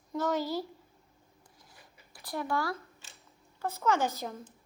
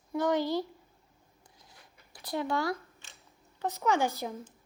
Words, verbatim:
No i trzeba poskładać ją.